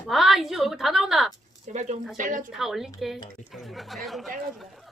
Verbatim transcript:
와 이제 얼굴 다 나온다. 제발 좀 다시 잘라줘. 다 올릴게. 제발 좀 잘라줘.